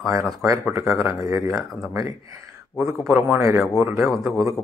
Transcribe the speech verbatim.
ஆயிரம் square feet கேட்குறாங்க area. அந்த மாதிரி ஒதுக்குப்புறமான ஏரியா, ஊர்லேயே வந்து ஒதுக்கு